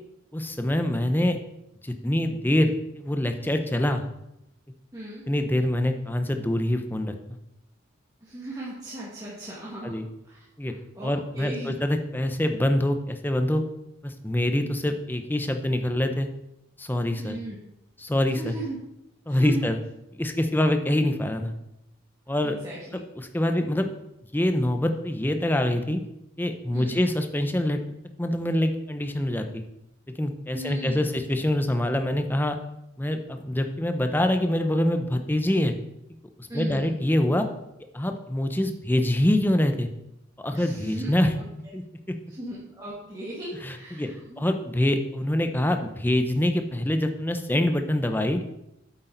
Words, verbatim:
उस समय मैंने जितनी देर वो लेक्चर चला, हुँ। उतनी देर मैंने कान से दूर ही फ़ोन रखा। अच्छा, अच्छा, अच्छा। हाँ जी, हाँ। ठीक है? और मैं ओके। सोच रहा था कैसे बंद हो, कैसे बंद हो? बस मेरी तो सिर्फ़ एक ही शब्द निकल रहे थे, सॉरी सर, हुँ। Sorry sir, sorry sir. इसके सिवा मैं कह ही नहीं पा रहा था। और मतलब एग्ज़ैक्टली। उसके बाद भी मतलब ये नौबत तो ये तक आ गई थी कि मुझे हुँ, सस्पेंशन लेटर तक मतलब मिलने की कंडीशन हो जाती। लेकिन कैसे न कैसे हुँ। सिचुएशन को सँभाला मैंने कहा मैं अब जबकि मैं बता रहा कि मेरे बगल में भतीजी है, ठीक, तो उसमें हुँ। डायरेक्ट ये हुआ कि आप इमोजीज़ भेज ही क्यों रहे थे? और अगर भेजना ओके। ओके। ठीक है और भे उन्होंने कहा भेजने के पहले जब तुमने सेंड बटन दबाई